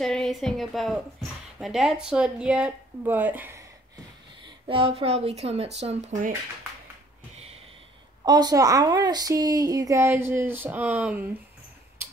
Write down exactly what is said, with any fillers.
said anything about my dad sled yet, but that'll probably come at some point. Also, I want to see you guys' um